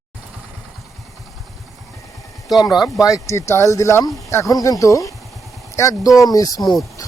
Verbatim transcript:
তো আমরা বাইকটি টাইল দিলাম, এখন কিন্তু একদম স্মুথ।